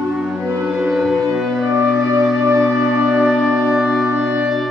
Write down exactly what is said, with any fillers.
(no speech)